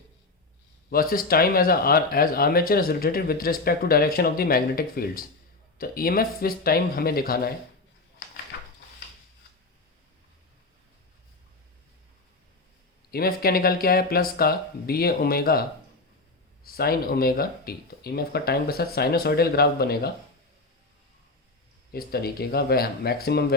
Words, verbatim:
versus time as a as armature is rotated with respect to direction of the magnetic fields. तो E M F with time हमें दिखाना है. E M F क्या निकल के आया प्लस का बी ए ओमेगा साइन ओमेगा टी. तो E M F का टाइम के साथ साइनोसॉइडल ग्राफ बनेगा इस तरीके का. वह मैक्सिमम